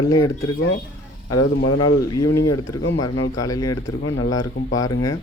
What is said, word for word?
எடுத்திருக்கோம், அதாவது மொதல் நாள் ஈவினிங்கும் எடுத்திருக்கோம், மறுநாள் காலையிலையும் எடுத்திருக்கோம். நல்லாயிருக்கும் பாருங்கள்.